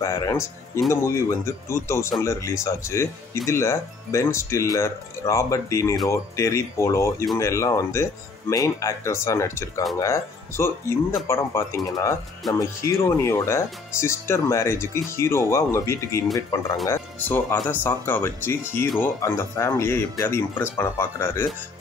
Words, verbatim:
Parents. இந்த movie வந்து two தௌசண்ட்ல release ஆச்சு. இதில் pen ஸ்டில்லர், Robert De Niro, Terry polo இவங்க எல்லாம் வந்து மெயின் ஆக்டர்ஸாக நடிச்சிருக்காங்க. ஸோ இந்த படம் பார்த்தீங்கன்னா நம்ம ஹீரோனியோட சிஸ்டர் மேரேஜுக்கு ஹீரோவை அவங்க வீட்டுக்கு இன்வைட் பண்ணுறாங்க. ஸோ அதை சாக்கா வச்சு ஹீரோ அந்த ஃபேமிலியை எப்படியாவது இம்ப்ரெஸ் பண்ண பார்க்குறாரு.